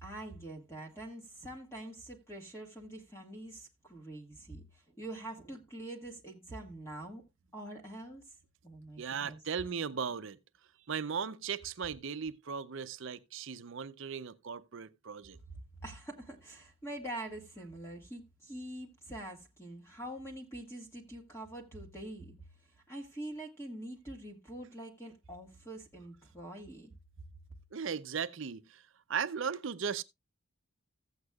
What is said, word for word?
I get that, and sometimes the pressure from the family is crazy. You have to clear this exam now or else. Oh my Yeah, goodness. tell me about it. My mom checks my daily progress like she's monitoring a corporate project. My dad is similar. He keeps asking, how many pages did you cover today? I feel like I need to report like an office employee. Yeah, exactly. I've learned to just